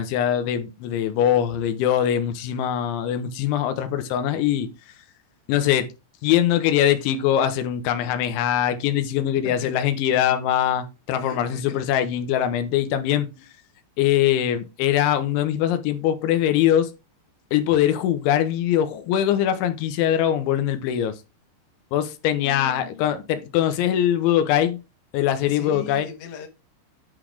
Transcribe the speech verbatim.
de, de vos, de yo, de muchísimas, de muchísimas otras personas y no sé, ¿quién no quería de chico hacer un Kamehameha? ¿Quién de chico no quería hacer la Genkidama? Transformarse en Super Saiyajin claramente y también eh, era uno de mis pasatiempos preferidos el poder jugar videojuegos de la franquicia de Dragon Ball en el Play dos. Vos tenías, ¿conoces el Budokai? De la serie Sí, Budokai. de la-